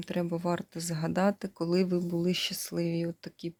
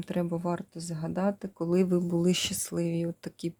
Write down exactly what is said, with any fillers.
Треба варто згадати, коли ви були щасливі. От такий